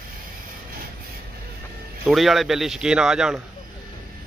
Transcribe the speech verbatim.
तूड़ी वाले बेली शकीन आ जान